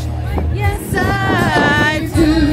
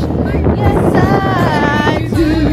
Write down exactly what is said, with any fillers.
(no speech)